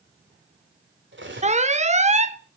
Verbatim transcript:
(no speech)